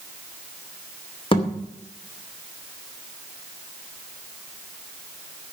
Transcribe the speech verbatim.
(no speech)